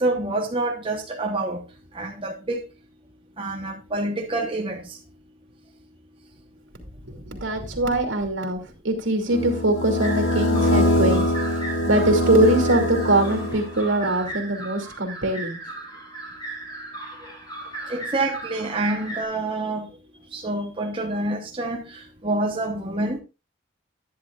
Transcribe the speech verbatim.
So was not just about and the big and uh, political events. That's why I love. It's easy to focus on the kings and queens, but the stories of the common people are often the most compelling. Exactly, and uh, so protagonist uh, was a woman